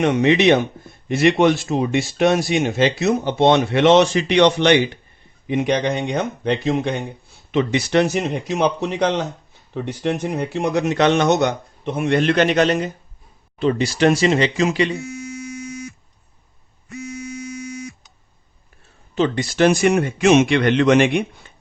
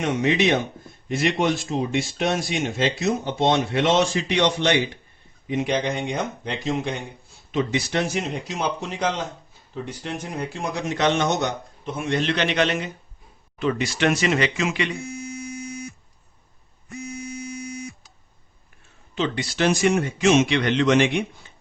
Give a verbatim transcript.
medium is equals to distance in vacuum upon velocity of light in क्या कहेंगे हम, vacuum कहेंगे। तो डिस्टेंस इन वैक्यूम आपको निकालना है, तो डिस्टेंस इन वैक्यूम अगर निकालना होगा तो हम वैल्यू क्या निकालेंगे, तो डिस्टेंस इन वैक्यूम के लिए, तो डिस्टेंस इन वैक्यूम की वैल्यू बनेगी